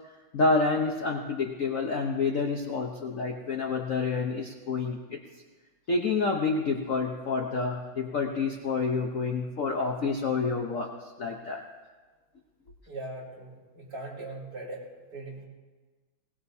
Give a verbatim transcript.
The rain is unpredictable and weather is also like whenever the rain is going, it's taking a big difficult for the difficulties for you going for office or your works like that. Yeah, true. We can't even predict, predict